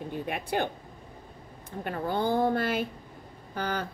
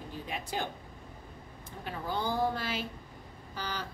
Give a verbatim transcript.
can do that too. I'm going to roll my uh,